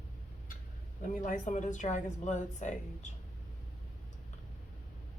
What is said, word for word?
Let me light some of this Dragon's Blood Sage.